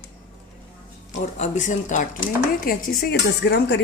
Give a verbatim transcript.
और अब इसे हम काट लेंगे कैंची से। ये दस ग्राम करीब